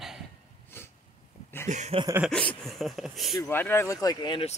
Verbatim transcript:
Dude, why did I look like Anderson?